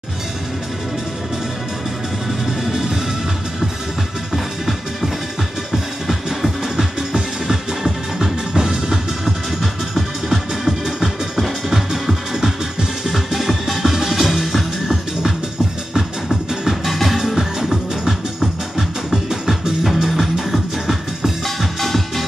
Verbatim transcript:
(no speech)